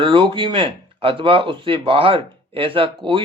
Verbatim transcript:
त्रिलोकी में अथवा उससे बाहर ऐसा कोई